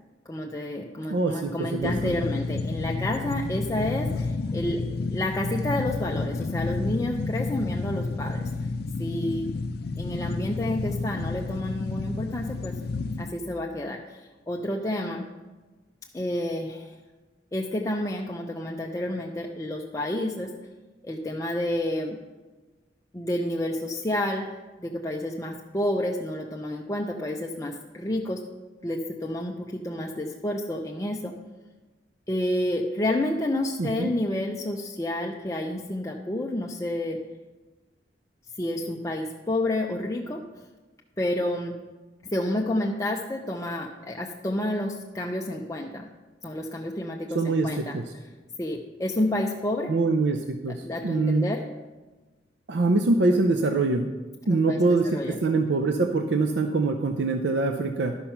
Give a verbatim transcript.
como te como, oh, como sí, comenté anteriormente. En la casa, esa es el, la casita de los valores. O sea, los niños crecen viendo a los padres. Si en el ambiente en que está no le toman ninguna importancia, pues así se va a quedar. Otro tema eh, es que también, como te comenté anteriormente, los países, el tema de, del nivel social, de que países más pobres no lo toman en cuenta, países más ricos les se toman un poquito más de esfuerzo en eso. Eh, realmente no sé uh-huh. el nivel social que hay en Singapur, no sé si es un país pobre o rico, pero según me comentaste, toma, toma los cambios en cuenta, son los cambios climáticos son en muy cuenta. Estrictos. Sí, ¿es un país pobre? Muy, muy estrictos. ¿A tu entender? A mí es un país en desarrollo. No puedo decir que están en pobreza porque no están como el continente de África,